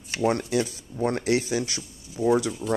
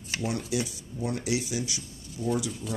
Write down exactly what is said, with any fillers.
one eighth one eighth inch boards around